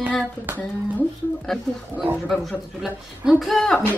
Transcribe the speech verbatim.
Un peu de pain. Je vais pas vous chanter tout là. Mon cœur. Mais